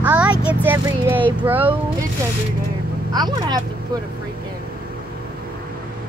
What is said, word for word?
I like it's every day, bro. It's every day, bro. I'm gonna have to put a freaking